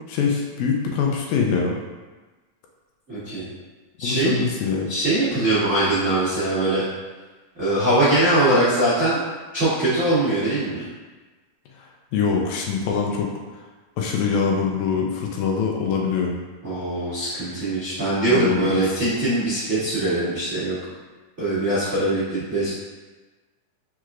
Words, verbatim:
Şey, büyük bir kampüs değil ya. Okay. Şey, şey yapılıyor mu Aydın'da mesela böyle? E, hava genel olarak zaten çok kötü olmuyor değil mi? Yok, kışın falan çok aşırı yağmurlu, fırtınalı olabiliyor. Oo, sıkıntıymış. Ben diyorum böyle tintin bisiklet sürelim işte yok. Öyle biraz para biriktirip